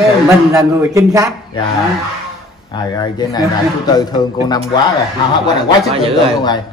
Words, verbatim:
Mình là người trinh sát. Dạ. Trời ơi, cái này là chú Tư thương cô Năm quá rồi. À, quá này quá sức tưởng tượng luôn rồi.